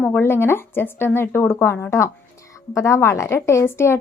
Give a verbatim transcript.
മുകളിൽ ഇങ്ങനെ ജസ്റ്റ് ഒന്ന് ഇട്ട് കൊടുക്കുകയാണ് കേട്ടോ. അപ്പോൾ അതാ വളരെ ടേസ്റ്റി ആയിട്ട്